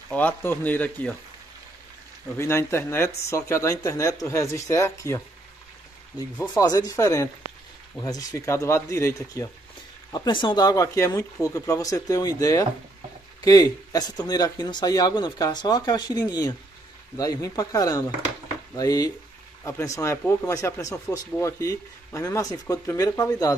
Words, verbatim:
Ó a torneira aqui, ó. Eu vi na internet, só que a da internet o resistor é aqui, ó. Digo, vou fazer diferente. O resistor ficar do lado direito aqui, ó. A pressão da água aqui é muito pouca, para você ter uma ideia. Que essa torneira aqui não saía água não, ficava só aquela xiringuinha. Daí ruim pra caramba. Daí a pressão é pouca, mas se a pressão fosse boa aqui, mas mesmo assim ficou de primeira qualidade.